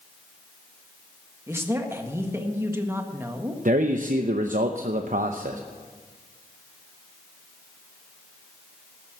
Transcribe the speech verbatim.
Is there anything you do not know? There you see the results of the process.